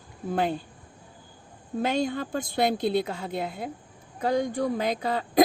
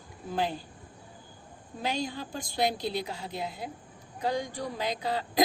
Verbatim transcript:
मैं मैं यहाँ पर स्वयं के लिए कहा गया है। कल जो मैं का